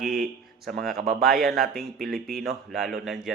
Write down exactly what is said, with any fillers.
sa mga kababayan nating Pilipino, lalo na dyan